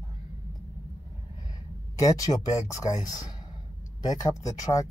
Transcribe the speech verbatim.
Get your bags, guys. Back up the truck